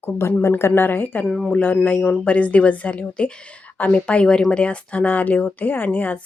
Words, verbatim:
खूप भणभण करणार आहे, कारण मुलांना येऊन बरेच दिवस झाले होते. आम्ही पायवारीमध्ये असताना आले होते आणि आज